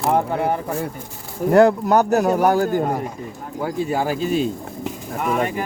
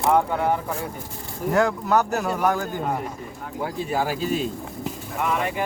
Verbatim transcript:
আর করে আর করে নে মাপ দেন লাগলে দিও না কয় কেজি আড়াই কেজি